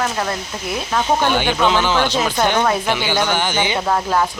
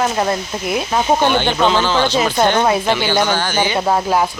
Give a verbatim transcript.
కదా ఇంతకి నాకు ఒక ఇద్దరు కామెంట్ కూడా చేశారు వైజాగ్ వెళ్ళామంటున్నారు కదా గ్లాస్